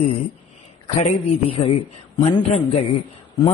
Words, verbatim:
கடைவீதிகள், மன்றங்கள்,